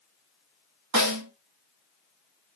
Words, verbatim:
(no speech)